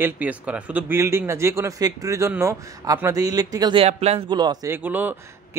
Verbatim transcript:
LPS করা, শুধু building না, যে কোনো ফ্যাক্টরির জন্য আপনাদের ইলেকট্রিক্যাল যে অ্যাপ্লায়েন্সগুলো আছে এগুলো